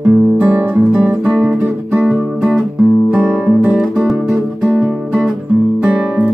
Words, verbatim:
(no speech)